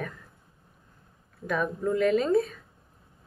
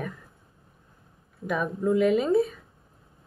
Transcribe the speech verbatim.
dark blue ले लेंगे